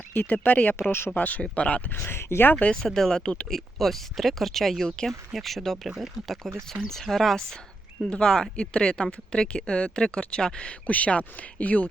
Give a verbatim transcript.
І тепер я прошу вашої поради. Я висадила тут ось три корча юки, якщо добре видно, так від сонця. Раз, два і три, там три, три корча куща юки.